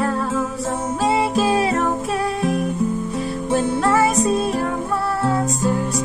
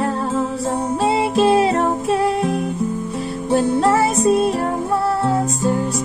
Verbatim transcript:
I'll make it okay when I see your monsters.